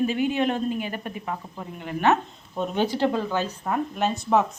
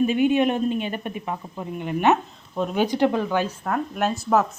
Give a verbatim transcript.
இந்த வீடியோவில் வந்து நீங்கள் எதை பற்றி பார்க்க போகிறீங்கன்னா ஒரு வெஜிடபிள் ரைஸ் தான். Lunch box